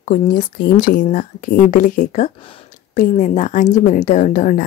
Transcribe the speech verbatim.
കുഞ്ഞ് സ്റ്റീം ചെയ്യുന്ന ഇഡ്ഡലി കേക്ക് പിന്നെ എന്താ അഞ്ച് മിനിറ്റ് കൊണ്ട് ഉണ്ടാകും.